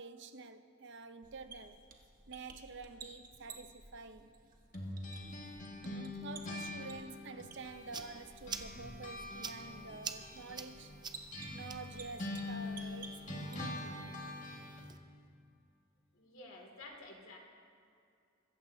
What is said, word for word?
intentional, uh, internal, natural and deep, satisfying. Also, students understand the understood the purpose behind the knowledge, not just uh, Yes, that's exact.